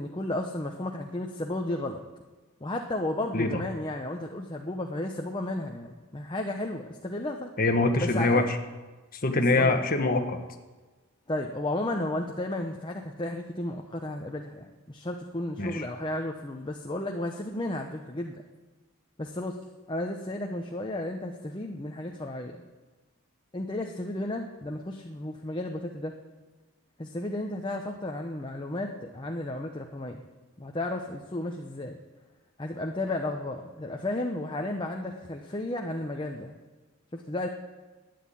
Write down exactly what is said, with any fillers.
ان كل اصلا مفهومك عن كلمه السبوبه دي غلط. وحتى هو برضه كمان يعني لو انت هتقول سبوبه فهي السبوبه منها يعني من حاجه حلوه استغلها. طيب هي ما قلتش ان هي وحشه، الصوت ان هي شيء مؤقت. طيب هو عموما هو انت دايما في حياتك هتلاقي حاجات كتير مؤقته هتقابلها يعني، مش شرط تكون شغل او حاجه عايزه فلوس، بس بقول لك وهتستفيد منها على فكره جدا. بس بص انا لسه قايل لك من شويه ان انت هتستفيد من حاجات فرعيه. انت ايه اللي هتستفيده هنا لما تخش في مجال البوتات ده؟ هتستفيد ان انت هتعرف اكتر عن معلومات عن العملات الرقميه، وهتعرف السوق ماشي ازاي، هتبقى متابع الاخبار، هتبقى فاهم، وحاليا بقى عندك خلفيه عن المجال ده. شفت ده